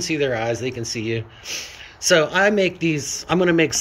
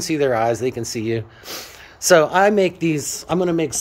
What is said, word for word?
See their eyes, they can see you. So I make these, I'm going to make